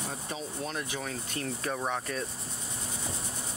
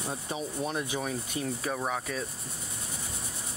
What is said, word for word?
I don't want to join Team Go Rocket.